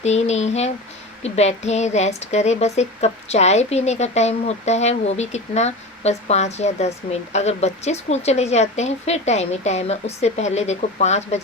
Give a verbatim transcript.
ही नहीं है कि बैठे रेस्ट करें। बस एक कप चाय पीने का टाइम होता है, वो भी कितना, बस पाँच या दस मिनट। अगर बच्चे स्कूल चले जाते हैं फिर टाइम ही टाइम है, उससे पहले देखो पाँच बजे